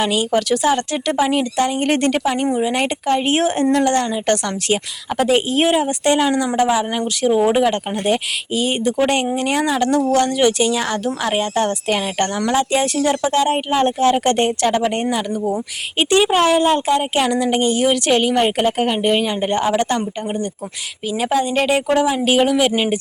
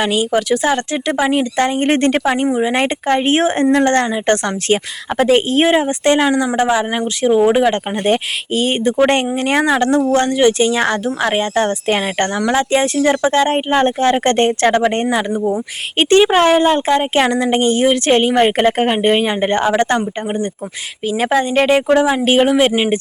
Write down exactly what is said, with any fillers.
പണി കുറച്ച് ദിവസം അടച്ചിട്ട് പണി എടുത്താലെങ്കിലും ഇതിൻ്റെ പണി മുഴുവനായിട്ട് കഴിയോ എന്നുള്ളതാണ് കേട്ടോ സംശയം. അപ്പോൾ ദേ ഈ ഒരു അവസ്ഥയിലാണ് നമ്മുടെ വാടനാംകുറിശ്ശി റോഡ് കിടക്കണത്. ഈ ഇത് കൂടെ എങ്ങനെയാണ് നടന്നു പോകാമെന്ന് ചോദിച്ചു കഴിഞ്ഞാൽ അതും അറിയാത്ത അവസ്ഥയാണ് കേട്ടോ. നമ്മൾ അത്യാവശ്യം ചെറുപ്പക്കാരായിട്ടുള്ള ആൾക്കാരൊക്കെ അതേ ചടപടയിൽ നടന്നു പോകും. ഇത്തിരി പ്രായമുള്ള ആൾക്കാരൊക്കെ ആണെന്നുണ്ടെങ്കിൽ ഈ ഒരു ചെളിയും വഴുക്കലൊക്കെ കണ്ടു കഴിഞ്ഞാണ്ടല്ലോ അവിടെ തമ്പിട്ട് അങ്ങോട്ട് നിൽക്കും. പിന്നെ ഇപ്പം അതിൻ്റെ ഇടയിൽ കൂടെ വണ്ടികളും വരുന്നുണ്ട്,